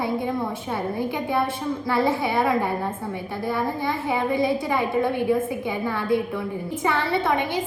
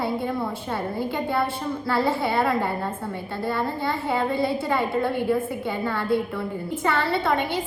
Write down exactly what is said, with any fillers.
ഭയങ്കര മോശമായിരുന്നു. എനിക്ക് അത്യാവശ്യം നല്ല ഹെയർ ഉണ്ടായിരുന്നു ആ സമയത്ത്. അത് കാരണം ഞാൻ ഹെയർ റിലേറ്റഡ് ആയിട്ടുള്ള വീഡിയോസ് ഒക്കെ ആയിരുന്നു ആദ്യം ഇട്ടുകൊണ്ടിരുന്നത്. ഈ ചാനൽ തുടങ്ങിയ